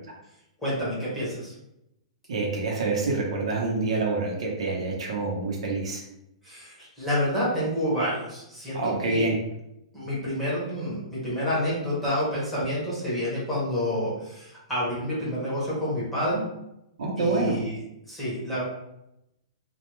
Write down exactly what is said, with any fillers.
Cuéntame, ¿qué piensas? Eh, quería saber si recuerdas un día laboral que te haya hecho muy feliz. La verdad, tengo varios. Siento Oh, qué que bien. mi primer, mm, mi primera anécdota o pensamiento se viene cuando abrí mi primer negocio con mi padre Oh, qué bueno. y sí, la